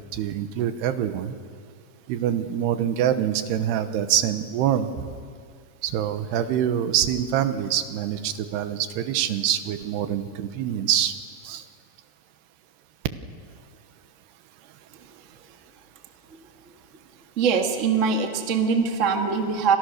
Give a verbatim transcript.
to include everyone. Even modern gatherings can have that same warmth. So, have you seen families manage to balance traditions with modern convenience? Yes, in my extended family, we have